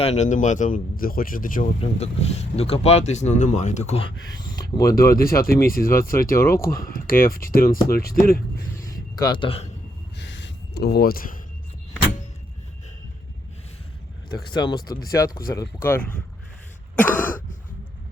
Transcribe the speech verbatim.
Реально немає там, де хочеш до чого прям докопатись, ну немає такого. От, до десятий місяць двадцять третього року, ка еф чотирнадцять нуль чотири, ката. Вот. Так само сто десятку зараз покажу.